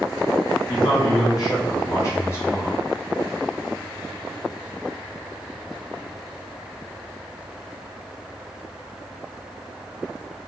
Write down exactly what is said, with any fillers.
I pavillon shepherd watching his flock.